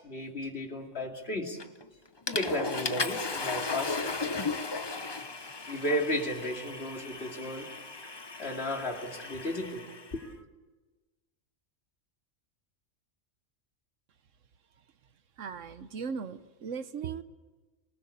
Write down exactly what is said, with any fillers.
Maybe they don't climb trees. They climb memories, life faster. Every generation grows with its world, and now happens to be digital. And you know, listening